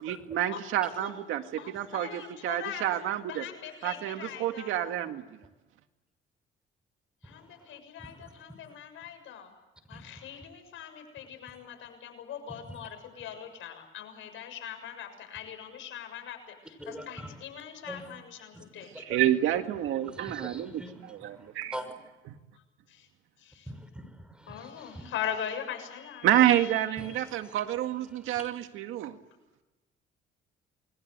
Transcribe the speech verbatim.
من که شهروند بودم، سپیدم تارگت می‌کردی شهروند بوده، پس امروز خودت گردن می‌گیری. هم به پگی رای داد هم به من رای داد. من خیلی میفهمید پگی، من اومدم میگم بابا باید معارفه دیالوگ کردم، اما حیدر شهروند رفته، علیرام شهروند رفته، پس قطعی من شهروند میشم تو دک. حیدر که معارفه معلوم بود کارگاهی قشنگه. من حیدر نمیرفت امکاور رو اون روز میکردمش بیرون.